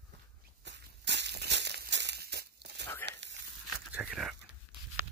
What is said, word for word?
Okay, check it out.